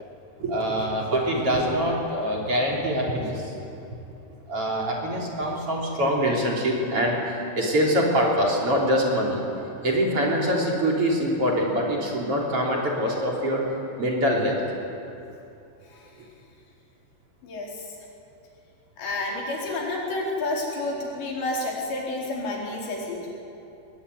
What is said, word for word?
uh, but it does not uh, guarantee happiness. Uh, happiness comes from strong relationship and a sense of purpose, not just money. Having financial security is important, but it should not come at the cost of your mental health. Yes. And you can see one of the first truth we must accept is the money is essential.